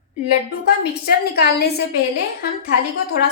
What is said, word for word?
लड्डू का मिक्सचर निकालने से पहले हम थाली को थोड़ा